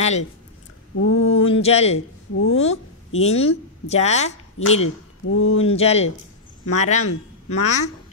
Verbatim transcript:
ஊஞ்சல் ஊ இன் ஜ இல் ஊஞ்சல். மரம் ம